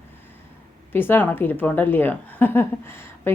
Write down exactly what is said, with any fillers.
Pizza കണക്ക് ഇരിപ്പുണ്ടല്ലയോ.